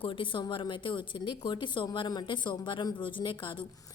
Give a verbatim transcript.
కోటి సోమవారం అయితే వచ్చింది. కోటి సోమవారం అంటే సోమవారం రోజునే కాదు,